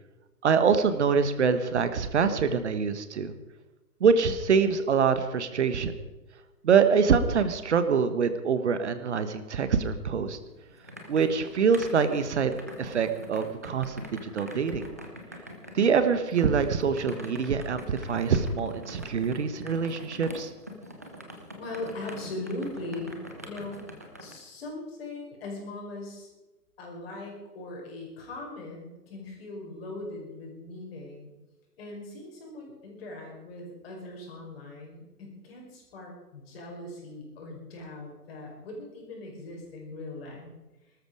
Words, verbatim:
I also notice red flags faster than I used to, which saves a lot of frustration. But I sometimes struggle with overanalyzing text or post, which feels like a side effect of constant digital dating. Do you ever feel like social media amplifies small insecurities in relationships? Well, absolutely. You know, something as small as a like or a comment can feel loaded with meaning. And seeing someone interact with others online, it can spark jealousy or doubt that wouldn't even exist in real life.